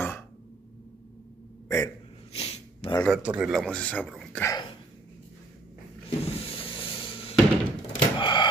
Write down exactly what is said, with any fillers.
Ven, al rato arreglamos esa bronca.